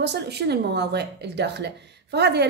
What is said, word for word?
وصل شنو المواضيع الداخله. فهذه